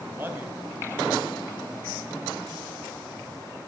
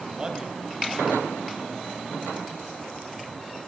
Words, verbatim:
Love you.